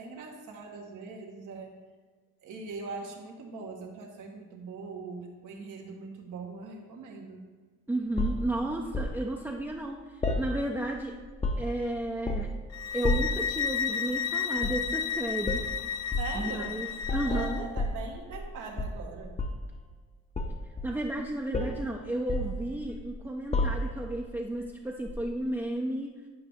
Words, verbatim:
É engraçado às vezes, é, e eu acho muito boa, as atuações muito boas, o enredo muito bom, eu recomendo. Uhum. Nossa, eu não sabia não. Na verdade, é, eu nunca tinha ouvido nem falar dessa série. Sério? Mas, ela uhum. tá bem hypada agora. Na verdade, na verdade não. Eu ouvi um comentário que alguém fez, mas tipo assim, foi um meme